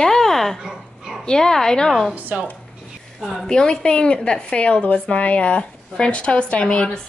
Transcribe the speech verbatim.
Yeah. Yeah, I know. Yeah, so um, the only thing that failed was my uh, French toast I made.